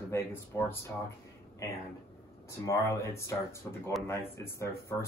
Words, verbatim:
The Vegas Sports Talk, and tomorrow it starts with the Golden Knights. It's their first